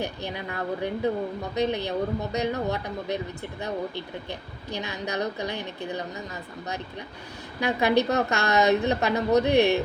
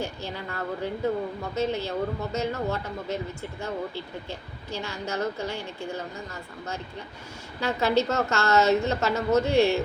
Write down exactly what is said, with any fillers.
ஏன்னா நான் ஒரு ரெண்டு மொபைலில் ஒரு மொபைல்னால் ஓட்ட மொபைல் வச்சுட்டு தான் ஓட்டிகிட்ருக்கேன். ஏன்னா அந்த அளவுக்கெல்லாம் எனக்கு இதில் ஒன்றும் நான் சம்பாதிக்கல. நான் கண்டிப்பாக கா இதில் பண்ணும்போது